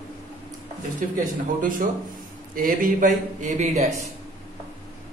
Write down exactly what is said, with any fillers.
Justification: how to show A B by A B dash.